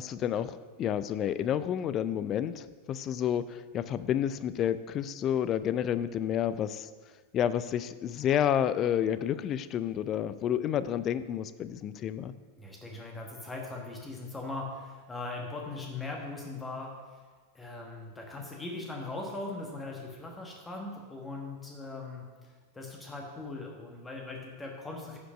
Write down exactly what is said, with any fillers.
Hast du denn auch, ja, so 'ne Erinnerung oder 'n Moment, was du so, ja, verbindest mit der Küste oder generell mit dem Meer, was ja, was dich sehr, äh, ja, glücklich stimmt oder wo du immer dran denken musst bei diesem Thema? Ja, ich denke schon die ganze Zeit dran, wie ich diesen Sommer, äh, im botnischen Meerbusen war. Ähm, da kannst du ewig lang rauslaufen, das ist 'n relativ flacher Strand und, ähm, das ist total cool und weil weil d da kommst du